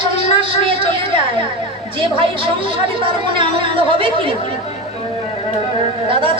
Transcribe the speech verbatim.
সন্ন্যাস নিয়ে চলে যায়, যে ভাই সংসারে তার মনে আনন্দ হবে কি? দাদা